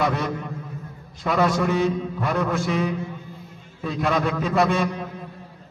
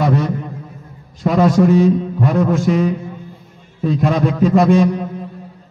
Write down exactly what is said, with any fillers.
পাবে সরাসরি ঘরে বসে এই খেলা দেখতে পাবেন।